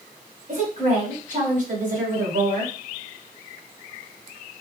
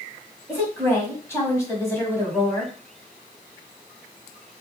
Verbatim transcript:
Is it Greg? Challenged the visitor with a roar.